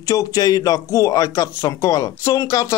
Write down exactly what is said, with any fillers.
โจกใจดอกกู้ออยกัดสำกอลทรงกับ